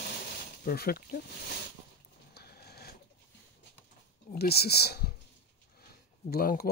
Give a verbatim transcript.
perfectly. This is blank one.